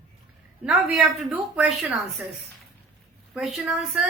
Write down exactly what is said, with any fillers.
Now we have to do question answers. Question answer